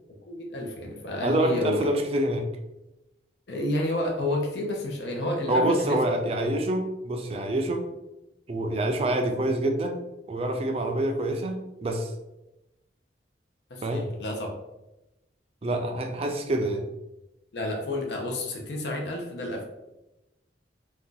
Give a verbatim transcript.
مية ألف يعني عايز اقول لك فهي مية ألف ده مش كتير هناك. يعني هو هو كتير بس مش يعني هو هو الافرج بص هو حلو. يعيشه بص يعيشه ويعيشه عادي كويس جدا ويعرف يجيب عربية كويسة بس. بس ايه؟ فاهم؟ لا طبعا. لا ح- حاسس كده يعني. لا لا فوق لا بص ستين سبعين ألف ده الافرج.